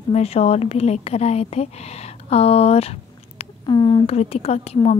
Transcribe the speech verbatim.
में शॉल भी लेकर आए थे। और कृतिका की मम्मी